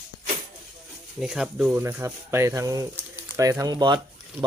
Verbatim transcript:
นี่ครับดูนะครับไปทั้งไปทั้งบอส